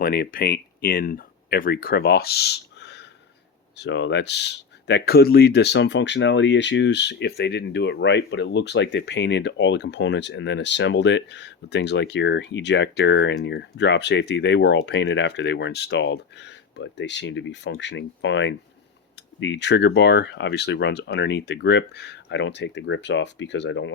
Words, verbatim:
plenty of paint in every crevasse. So that's that could lead to some functionality issues if they didn't do it right, but it looks like they painted all the components and then assembled it. With things like your ejector and your drop safety, they were all painted after they were installed, but they seem to be functioning fine. The trigger bar obviously runs underneath the grip. I don't take the grips off because I don't